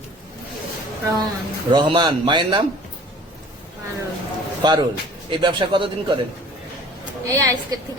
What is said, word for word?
রহমান। মায়ের নাম? পারুল। এই ব্যবসা কতদিন করেন? এই আজকে থেকে